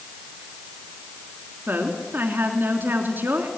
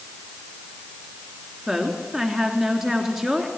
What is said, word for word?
Both, I have no doubt at your